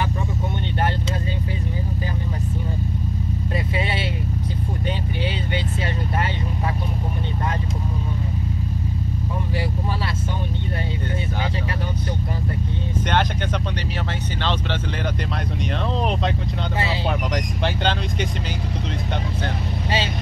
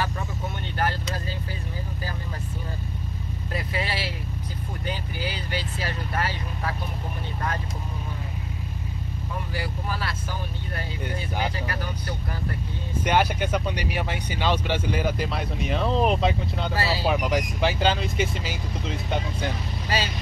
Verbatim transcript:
A própria comunidade do brasileiro, infelizmente, não tem a mesma sina. Prefere se fuder entre eles, em vez de se ajudar e juntar como comunidade, como uma, vamos ver, como uma nação unida. Infelizmente é cada um pro seu canto aqui. Você acha que essa pandemia vai ensinar os brasileiros a ter mais união ou vai continuar da mesma forma? Vai, vai entrar no esquecimento tudo isso que está acontecendo? Bem,